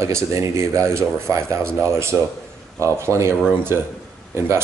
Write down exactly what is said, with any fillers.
like I said, the N A D A value is over five thousand dollars, so uh, plenty of room to invest.